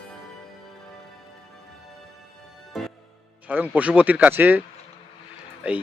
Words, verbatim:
স্বয়ং পশুপতির কাছে এই